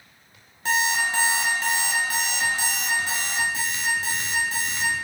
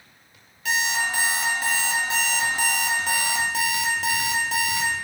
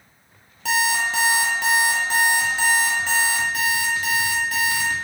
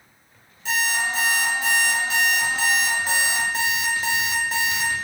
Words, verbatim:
(no speech)